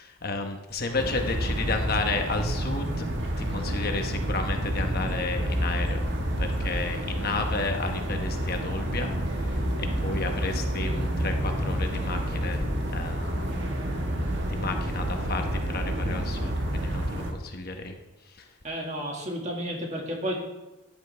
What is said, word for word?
Ehm, se invece decidi di andare al sud, ti consiglierei sicuramente di andare in aereo, perché in nave arriveresti ad Olbia e poi avresti un tre quattro ore di macchine, eh, di macchina da farti per arrivare al sud, quindi non te lo consiglierei. Eh no, assolutamente, perché poi